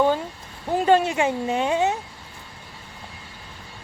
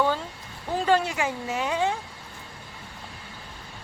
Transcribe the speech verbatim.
웅덩이가 있네.